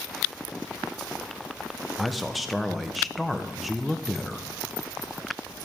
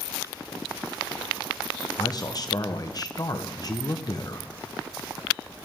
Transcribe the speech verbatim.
I saw Starlight start as he looked at her.